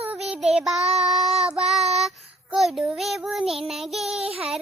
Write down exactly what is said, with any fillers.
ಬಾಬಾ ಕೊಡುವೆವು ನಿನಗೆ ಹರ